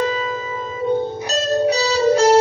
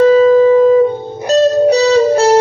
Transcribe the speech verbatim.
(no speech)